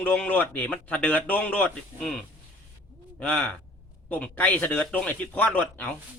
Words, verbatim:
ดงโลดดิมันเสดือดดงโลดอืมอ่าต้มไก่เสดือดดงไอ้ที่ทอดโลดเอา